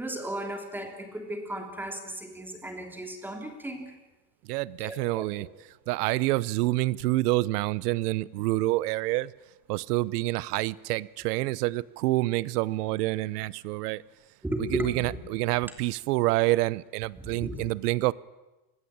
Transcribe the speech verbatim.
use enough that it could be contrast the city's energies, don't you think? Yeah, definitely. The idea of zooming through those mountains and rural areas while still being in a high-tech train is such a cool mix of modern and natural, right? We can we can ha- we can have a peaceful ride and in a blink in the blink of